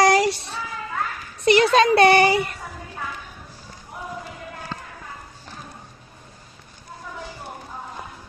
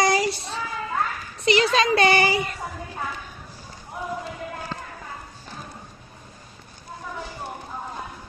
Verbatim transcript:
guys. See you Sunday.